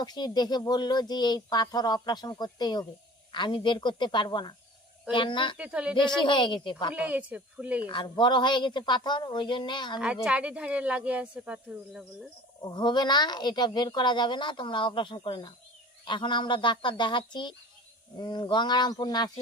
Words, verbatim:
দেখে বললো যে এই পাথর অপারেশন করতেই হবে, আমি বের করতে পারবো না, কেননা বেশি হয়ে গেছে, ফুলে গেছে ফুলে গেছে আর বড় হয়ে গেছে পাথর, ওই জন্য আমি চারিধারে লাগিয়ে আছে পাথরগুলো, বলে হবে না, এটা বের করা যাবে না, তোমরা অপারেশন করে নাও। এখন আমরা ডাক্তার দেখাচ্ছি গঙ্গারামপুর নার্সিং